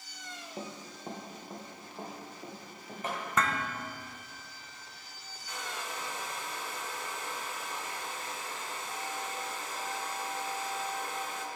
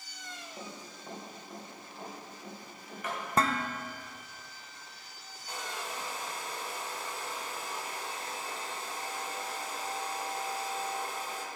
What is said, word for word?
(no speech)